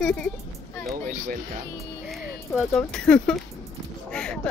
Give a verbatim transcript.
Hello and welcome. Welcome to